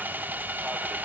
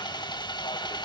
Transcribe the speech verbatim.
positive